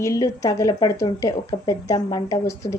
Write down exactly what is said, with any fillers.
ఇల్లు తగలపడుతుంటే ఒక పెద్ద మంట వస్తుంది.